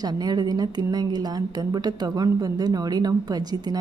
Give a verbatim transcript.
ಹನ್ನೆರಡು ದಿನ ತಿನ್ನಂಗಿಲ್ಲ ಅಂತಂದ್ಬಿಟ್ಟು ತೊಗೊಂಡು ಬಂದು ನೋಡಿ ನಮ್ಮ ಪಜ್ಜಿ ದಿನ